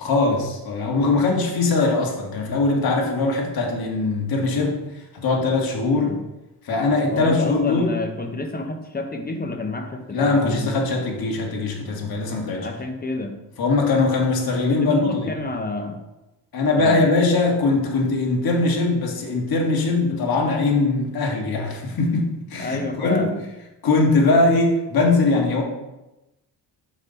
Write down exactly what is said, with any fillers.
خالص. هو ما كانش فيه سالري اصلا، كان في الاول انت عارف اللي هو الحته بتاعت الانترنشيب هتقعد ثلاث شهور. فانا هو الثلاث انت شهور اصلا دول. كنت لسه ما خدتش شهاده الجيش ولا كان معاك شهاده لا انا ما كنتش الجيش؟ لسه خدت شهاده الجيش، شهاده الجيش كنت لسه كانت لسه ما طلعتش. عشان كده. فهم كانوا كانوا مستغلين كنت بقى النقطه بتقبض كام دي. على؟ انا بقى يا باشا كنت كنت انترنشيب، بس انترنشيب طلعان عين اهلي يعني. ايوه كنت فعلا. كنت بقى ايه بنزل يعني.